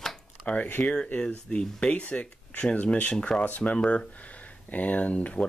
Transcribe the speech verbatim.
Alright, here is the basic transmission cross member, and what